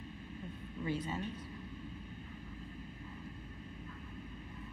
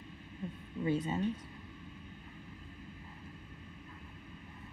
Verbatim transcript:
of reasons.